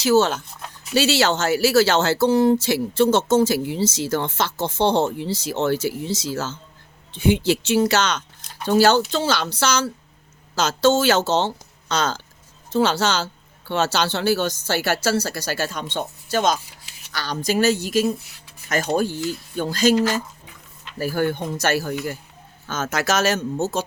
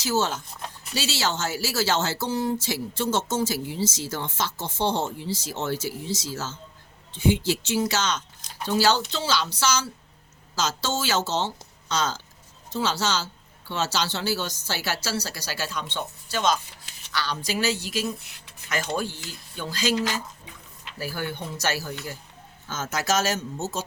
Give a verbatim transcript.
挑啊啦，呢啲又係呢個又係工程中國工程院士同埋法國科學院士外籍院士啦，血液專家，仲有鍾南山嗱、啊、都有講啊，鍾南山佢話讚賞呢個世界真實嘅世界探索，即係話癌症咧已經係可以用氫咧嚟去控制佢嘅啊！大家咧唔好覺